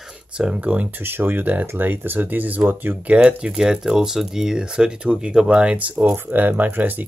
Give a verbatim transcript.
So I'm going to show you that later. So this is what you get. You get also the thirty-two gigabytes of uh, micro S D